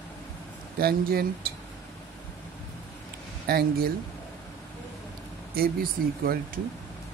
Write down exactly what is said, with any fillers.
tangent angle A B C equal to